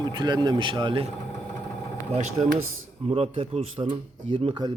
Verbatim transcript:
Ütülenmemiş hali. Başlığımız Murat Tepe Usta'nın yirmi kalibre